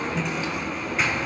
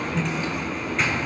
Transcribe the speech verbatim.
(no speech)